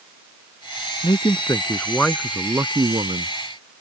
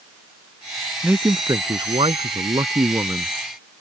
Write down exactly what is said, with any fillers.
Make him think his wife is a lucky woman.